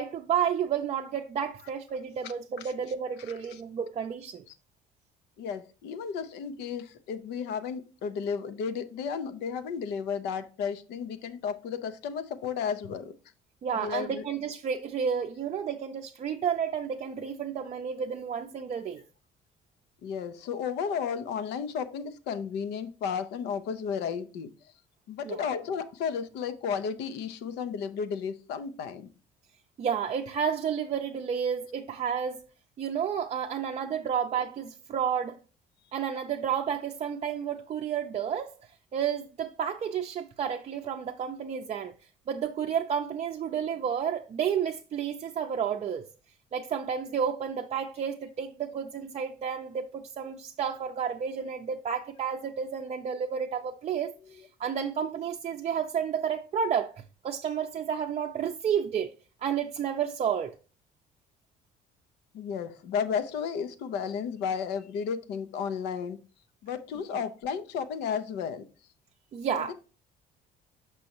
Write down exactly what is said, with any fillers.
to buy, you will not get that fresh vegetables, but they deliver it really in good conditions. Yes, even just in case if we haven't uh, deliver, they they they are not, they haven't delivered that fresh thing, we can talk to the customer support as well. Yeah, and they Where can just re- re- you know they can just return it and they can refund the money within one single day. yes, so overall, online shopping is convenient, fast, and offers variety. But it Yeah. also has a risk like quality issues and delivery delays sometimes. Yeah, it has delivery delays. It has, you know, uh, and another drawback is fraud. And another drawback is sometimes what courier does is the package is shipped correctly from the company's end, but the courier companies who deliver they misplaces our orders. Like sometimes they open the package, they take the goods inside them, they put some stuff or garbage in it, they pack it as it is, and then deliver it our place. And then company says we have sent the correct product. Customer says I have not received it, and it's never solved. Yes, the best way is to balance buy everyday things online, but choose offline shopping as well. So Yeah, this